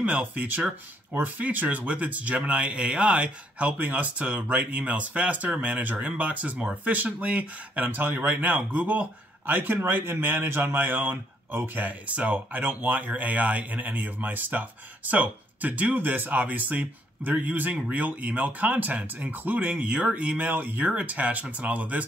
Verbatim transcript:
email feature or features with its Gemini A I, helping us to write emails faster, manage our inboxes more efficiently. And I'm telling you right now, Google, I can write and manage on my own. Okay, so I don't want your A I in any of my stuff. So to do this, obviously, they're using real email content, including your email, your attachments, and all of this.